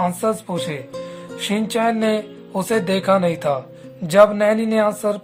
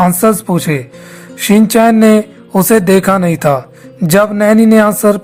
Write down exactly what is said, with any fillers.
Answer पूछे। Shinchan ने उसे देखा नहीं था। जब नैनी ने आंसर